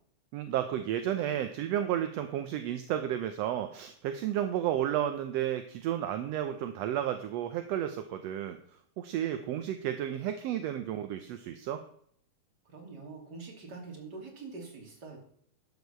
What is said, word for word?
음, 나 그 예전에 질병관리청 공식 인스타그램에서 백신 정보가 올라왔는데 기존 안내하고 좀 달라가지고 헷갈렸었거든. 혹시 공식 계정이 해킹이 되는 경우도 있을 수 있어? 그럼요. 공식 기관 계정도 해킹될 수 있어요.